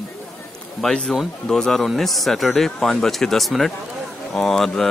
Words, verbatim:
बाईस जून दो हज़ार उन्नीस सैटरडे पाँच बज के दस मिनट और